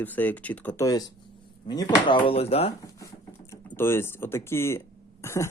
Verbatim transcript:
все як чітко. Тобто, мені понравилось, да? Тобто, отакі